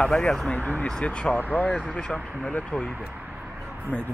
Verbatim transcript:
خبری از میدون نیست. یه چهارراه از زیرش هم تونل توحیده. میدون